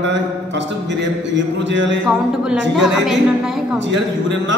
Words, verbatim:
first మీరు ఎప్పుడు చేయాలి కౌంటబుల్ అంటే అక్కడ ఎన్ని ఉన్నాయి కౌంట్ చేయాలి యూరిన్